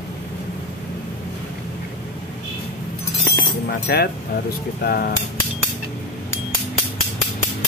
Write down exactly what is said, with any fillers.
Ini macet, harus kita